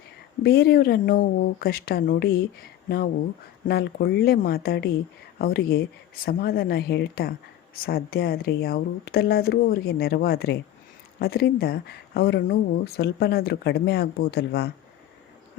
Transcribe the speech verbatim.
ಬೇರೆಯವರ ನೋವು ಕಷ್ಟ ನೋಡಿ ನಾವು ನಾಲ್ಕು ಒಳ್ಳೆ ಮಾತಾಡಿ ಅವರಿಗೆ ಸಮಾಧಾನ ಹೇಳ್ತಾ ಸಾಧ್ಯ ಆದರೆ ಯಾವ ರೂಪದಲ್ಲಾದರೂ ಅವರಿಗೆ ನೆರವಾದರೆ ಅದರಿಂದ ಅವರ ನೋವು ಸ್ವಲ್ಪನಾದರೂ ಕಡಿಮೆ ಆಗ್ಬೋದಲ್ವಾ.